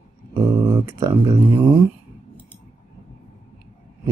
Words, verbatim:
uh, kita ambil new.